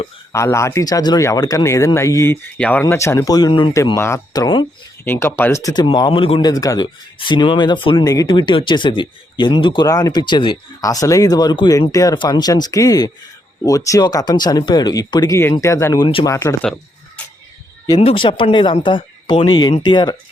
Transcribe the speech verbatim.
ఆ లాఠీ చార్జ్లో ఎవరికన్నా ఏదన్నా అయ్యి ఎవరన్నా చనిపోయి ఉండుంటే మాత్రం ఇంకా పరిస్థితి మామూలుగా ఉండేది కాదు. సినిమా మీద ఫుల్ నెగిటివిటీ వచ్చేసేది, ఎందుకురా అనిపించేది. అసలే ఇది వరకు ఎన్టీఆర్ ఫంక్షన్స్కి వచ్చి ఒక అతను చనిపోయాడు, ఇప్పటికీ ఎన్టీఆర్ దాని గురించి మాట్లాడతారు. ఎందుకు చెప్పండి ఇదంతా? పోనీ ఎన్టీఆర్